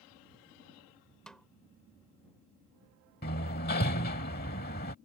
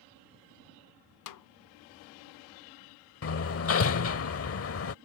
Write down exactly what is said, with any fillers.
(no speech)